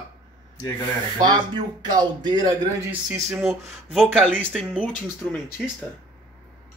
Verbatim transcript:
E aí, galera, beleza? Fábio Caldeira, grandíssimo vocalista e multi-instrumentista.